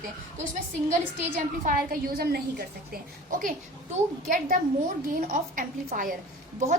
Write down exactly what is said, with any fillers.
सकते हैं, तो इसमें सिंगल स्टेज एम्पलीफायर का यूज हम नहीं कर सकते हैं। Okay, to get the more gain of amplifier, बहुत